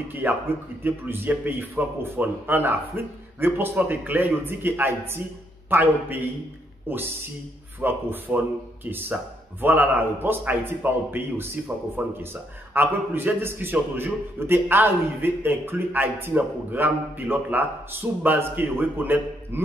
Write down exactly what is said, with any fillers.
qu'il y a recruté plusieurs pays francophones en Afrique. Réponse est claire, il dit que Haïti pas un pays aussi francophone que ça. Voilà la réponse. Haïti pas un pays aussi francophone que ça. Après plusieurs discussions toujours, il est arrivé à inclure Haïti dans le programme pilote là, sous base qu'il reconnaît